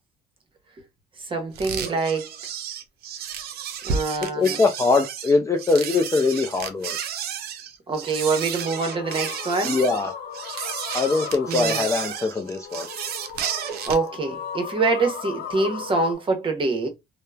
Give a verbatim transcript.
Something like It's, uh, it's a hard. It, it's a it's a really hard one. okay, you want me to move on to the next one? Yeah, I don't think so. I Mm, have an answer for this one. okay. If you had a se- theme song for today,